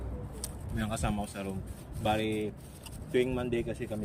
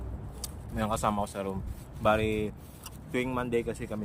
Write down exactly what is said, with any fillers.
may kasama ko sa room. Bali, tuwing Monday kasi kami